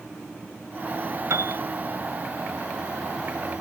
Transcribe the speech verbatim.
(no speech)